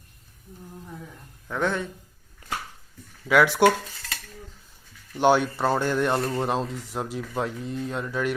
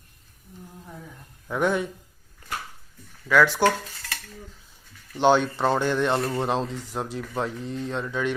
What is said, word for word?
ਹੈਗਾ ਹੈ ਡੈਡ ਸਕੋ। ਲਓ ਜੀ ਪਰੌਂਠੇ ਦੇ ਆਲੂ ਬਦਾਮ ਦੀ ਸਬਜ਼ੀ ਭਾਈ ਯਾਰ ਡੈਡੀ